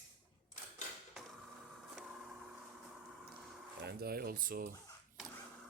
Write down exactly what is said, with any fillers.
And I also